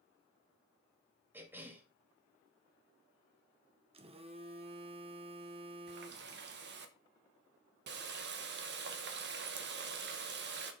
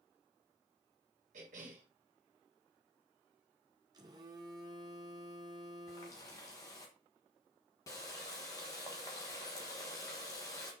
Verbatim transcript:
(no speech)